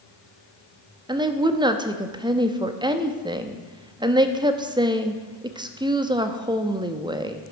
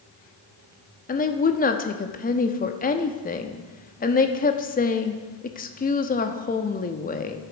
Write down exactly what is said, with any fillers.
and they would not take a penny for anything, and they kept saying, "Excuse our homely way."